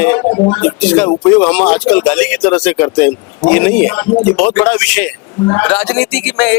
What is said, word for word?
जिसका उपयोग हम आजकल गाली की तरह से करते हैं, ये नहीं है, ये बहुत बड़ा विषय है। राजनीति की मैं